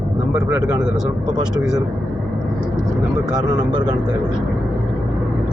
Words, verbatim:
Number plate ಕಾಣ್ತಿಲ್ಲ, ಸ್ವಲ್ಪ first ವೀಸಲ್ number ಕಾರ್ನ ನಂಬರ್ ಕಾಣ್ತಾ ಇಲ್ಲ.